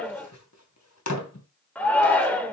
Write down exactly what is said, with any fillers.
(no speech)